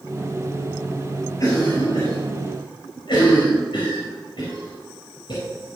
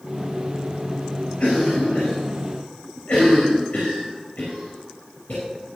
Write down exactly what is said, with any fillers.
(no speech)